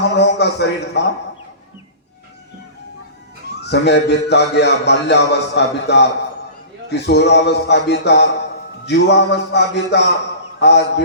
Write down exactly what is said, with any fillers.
हम लोगों का शरीर था। समय बीतता गया, बाल्यावस्था बीता, किशोरावस्था बीता, युवावस्था बीता, आज